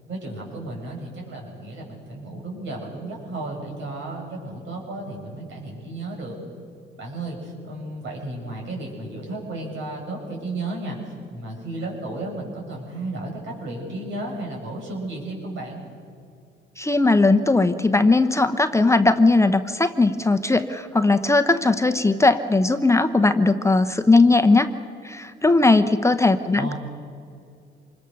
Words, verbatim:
Với trường hợp của mình á, thì chắc là mình nghĩ là mình phải ngủ đúng giờ và đúng giấc thôi để cho giấc ngủ tốt á, thì mình mới cải thiện trí nhớ được. Bạn ơi, ừm, vậy thì ngoài cái việc mà giữ thói quen cho tốt cho trí nhớ nha, mà khi lớn tuổi á, mình có cần thay đổi cái cách luyện trí nhớ hay là bổ sung gì thêm không bạn? Khi mà lớn tuổi thì bạn nên chọn các cái hoạt động như là đọc sách này, trò chuyện hoặc là chơi các trò chơi trí tuệ để giúp não của bạn được, ờ, sự nhanh nhẹn nhá. Lúc này thì cơ thể của bạn Ồ.